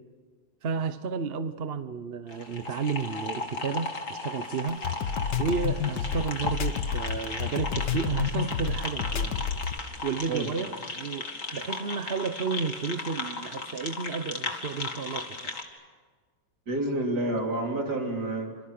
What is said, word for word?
فهاشتغل الأول طبعًا نتعلم الكتابة، هاشتغل فيها، وهاشتغل برضه في مجال التسويق، أنا هاشتغل في كذا حاجة معينة، والبيزنس حلو. باير، وبحيث إن أنا أحاول أكوّن الفلوس اللي هتساعدني أبدأ المشروع ده إن شاء الله في الفترة. بإذن الله. وعامةً